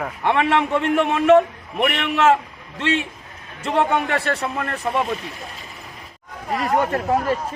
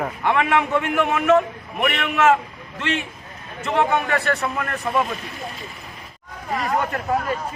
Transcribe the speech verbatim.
আমার নাম গোবিন্দ মণ্ডল, মরিয়ঙ্গা দুই যুব কংগ্রেসের সম্মানের সভাপতি। তিরিশ বছর কংগ্রেস